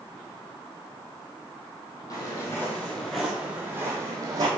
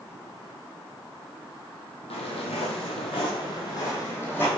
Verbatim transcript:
(no speech)